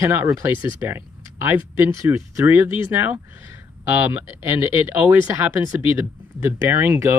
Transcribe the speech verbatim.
cannot replace this bearing. I've been through three of these now, um, and it always happens to be the, the bearing go